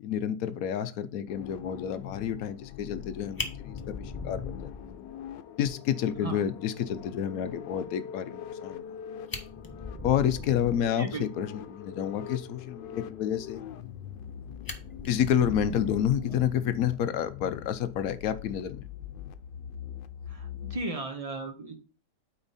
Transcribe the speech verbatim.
कि निरंतर प्रयास करते हैं कि हम जो है बहुत ज़्यादा भारी उठाएँ जिसके चलते जो है हम इंजरीज़ का भी शिकार बन जाते हैं। जिसके चल के जो हाँ। है जिसके चलते जो है हमें आगे बहुत एक भारी नुकसान उठाना पड़ता है। और इसके अलावा मैं जी, आपसे एक बिल्कुल। प्रश्न पूछना चाहूँगा कि सोशल मीडिया की वजह से फिज़िकल और मेंटल दोनों ही की तरह के फ़िटनेस पर अ, पर असर पड़ा है क्या आपकी नज़र में? जी हाँ, अ